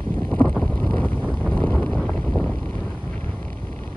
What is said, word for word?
(no speech)